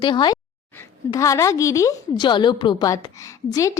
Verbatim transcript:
হয় ধারাগিরি জলপ্রপাত, যেটি